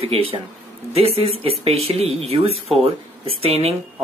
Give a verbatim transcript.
This is especially used for staining